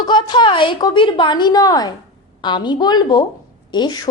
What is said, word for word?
কথা এ কবির বাণী নয়, আমি বলবো এ